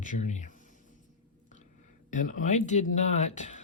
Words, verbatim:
journey. And I did not